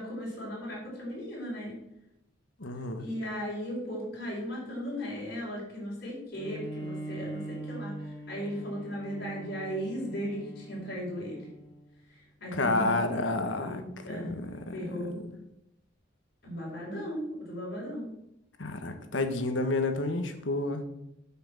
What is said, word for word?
começou a namorar com outra menina, né? Uhum. E aí o povo caiu matando nela, que não sei o que, porque você não sei o que lá. Aí ele falou que na verdade a ex dele que tinha traído ele. Aí, caraca! Ferrou. Babadão, outro babadão. Caraca, tadinho da minha, não é tão gente boa.